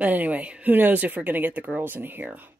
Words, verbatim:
But anyway, who knows if we're going to get the girls in here.